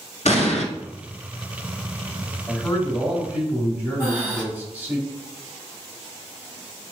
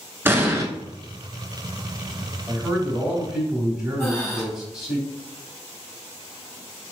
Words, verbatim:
I heard that all the people who journey will seek